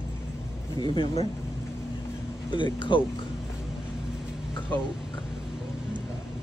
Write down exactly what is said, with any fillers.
You remember? Look at Coke. Coke.